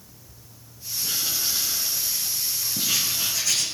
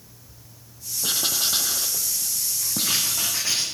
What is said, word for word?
(no speech)